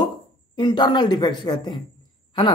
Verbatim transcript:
Internal defects कहते हैं, है ना।